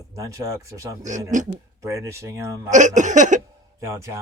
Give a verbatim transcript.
nunchucks or something, or brandishing them, I don't know, downtown.